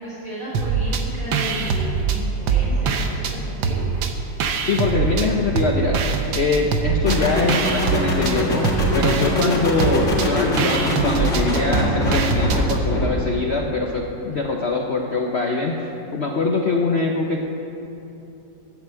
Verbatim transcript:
Cuestión la política de influencia en el uso de los videojuegos. Sí, porque también la gente se te iba a tirar. Eh, esto ya es una cuestión de tiempo, pero yo cuando, yo cuando llegué a ser presidente por segunda vez seguida, pero fue derrotado por Joe Biden, me acuerdo que hubo una época